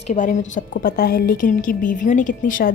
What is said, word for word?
के बारे में तो सबको पता है, लेकिन उनकी बीवियों ने कितनी शादी